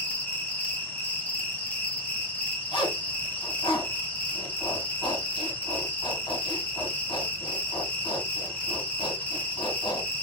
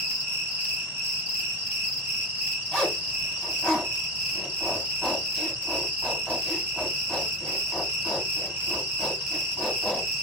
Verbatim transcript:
(no speech)